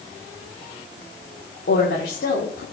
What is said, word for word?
Or better still,